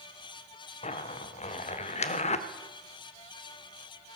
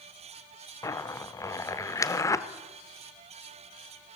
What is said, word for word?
(no speech)